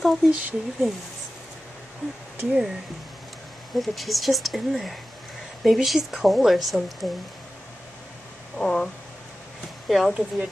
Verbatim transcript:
all these shavings. Oh dear. Look at, she's just in there. Maybe she's cold or something. Aw. Here, I'll give you a